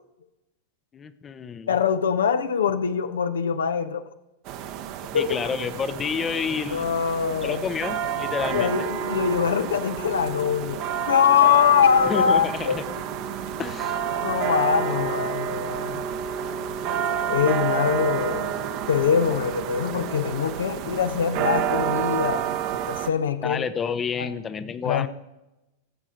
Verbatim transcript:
Ujú. Carro automático y bordillo, bordillo para adentro. Y claro, que Portillo y se lo comió, literalmente. Lo llevaron casi que la novia. ¡No! No vamos. Eh, hermano, te debo, porque tengo que ir hacia atrás. Se me queda. Dale, todo bien. También tengo hambre. Bueno,